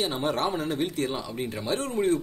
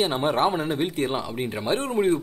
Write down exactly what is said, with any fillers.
நம்ம ராவணனை வீழ்த்திடலாம் அப்படின்ற மாதிரி ஒரு முடிவு